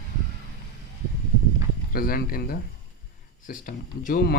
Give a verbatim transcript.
present in the system. जो